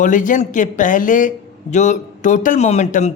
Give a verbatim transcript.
collision के पहले जो टोटल मोमेंटम